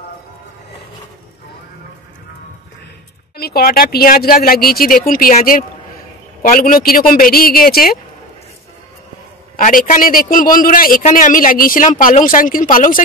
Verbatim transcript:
আমি কটা পেঁয়াজ গাছ লাগিয়েছি, দেখুন পেঁয়াজের ফলগুলো কিরকম বেরিয়ে গিয়েছে। আর এখানে দেখুন বন্ধুরা, এখানে আমি লাগিয়েছিলাম পালং শাক, কিন্তু পালং শাক